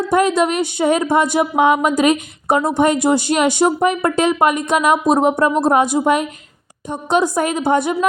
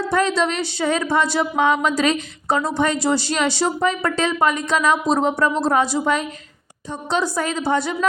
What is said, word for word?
ભાઈ દવે શહેર ભાજપ મહામંત્રી કનુભાઈ જોશી, અશોકભાઈ પટેલ, પાલિકાના પૂર્વ પ્રમુખ રાજુભાઈ ઠક્કર સહિત ભાજપના